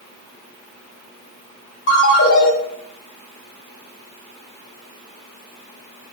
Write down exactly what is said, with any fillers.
(no speech)